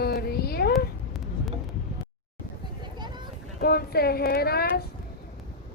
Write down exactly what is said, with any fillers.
consejeras